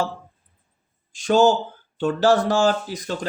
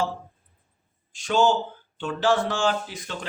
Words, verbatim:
show तो does not इसका